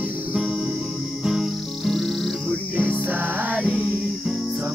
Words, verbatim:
불붙는 쌀이